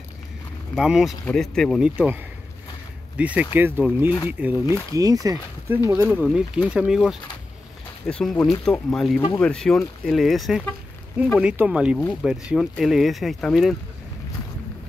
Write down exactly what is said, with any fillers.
Vamos por este bonito. Dice que es dos mil, eh, dos mil quince. Este es modelo dos mil quince, amigos. Es un bonito Malibu versión L S. Un bonito Malibu versión L S. Ahí está, miren.